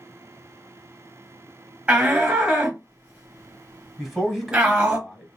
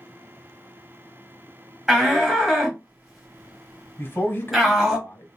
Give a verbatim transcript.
Ah! Before he could reply,